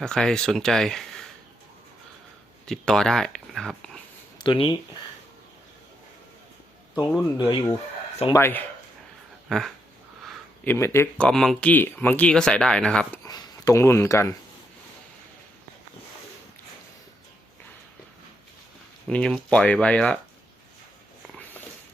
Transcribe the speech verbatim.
ถ้าใครสนใจติดต่อได้นะครับตัวนี้ตรงรุ่นเหลืออยู่สองใบนะ เอ็ม เอส เอ็กซ์ กอมมังกี้มังกี้ก็ใส่ได้นะครับตรงรุ่นกันนี่ยังปล่อยใบละ